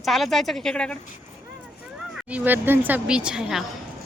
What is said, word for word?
चालत जायचं का खेकड्याकडे? वरधनचा बीच आहे हा.